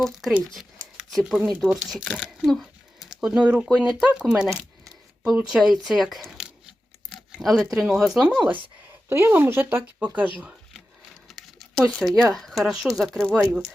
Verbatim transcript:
вкрити ці помідорчики. Ну, одною рукою не так у мене виходить, як, але тринога зламалась, то я вам уже так і покажу. Ось я хорошо закриваю